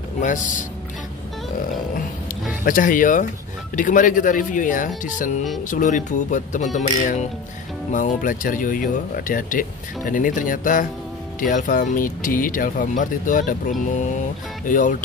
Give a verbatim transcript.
Mas uh, Mas Cahyo. Jadi kemarin kita review ya Dyson sepuluh ribu buat teman-teman yang mau belajar yoyo, adik-adik. Dan ini ternyata di Alfamidi, di Alfamart itu ada promo yoyo all